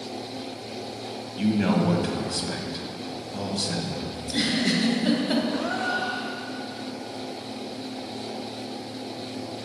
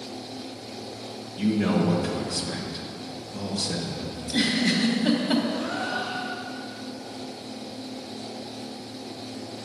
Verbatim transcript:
You know what to expect. All said.